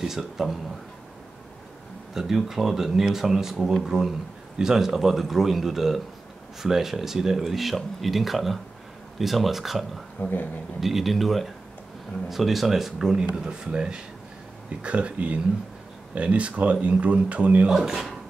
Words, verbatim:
It's a thumb. The dew claw, the nail sometimes overgrown. This one is about to grow into the flesh. You see that? Very sharp. It didn't cut. Huh? This one was cut. Huh? Okay, okay, okay. It didn't do right. Okay. So this one has grown into the flesh. It curved in. And this is called ingrown toenail.